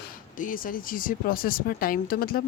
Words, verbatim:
तो ये सारी चीज़ें प्रोसेस में टाइम तो मतलब